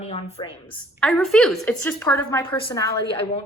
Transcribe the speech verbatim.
on frames. I refuse. It's just part of my personality. I won't